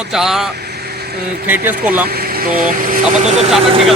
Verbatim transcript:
চা খেয়ে টেস্ট করলাম, তো আপাতত চাটা ঠিক আছে।